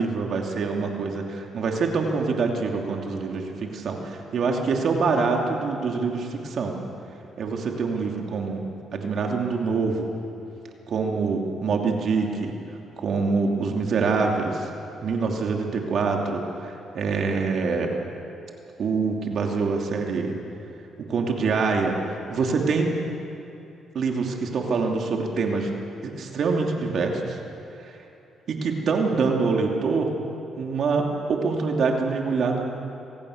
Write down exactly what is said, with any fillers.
vai ser uma coisa, não vai ser tão convidativa quanto os livros de ficção. E eu acho que esse é o barato do, dos livros de ficção. É você ter um livro como Admirável Mundo Novo, como Moby Dick, como Os Miseráveis, mil novecentos e oitenta e quatro, é, o que baseou a série O Conto de Aia. Você tem livros que estão falando sobre temas extremamente diversos e que estão dando ao leitor uma oportunidade de mergulhar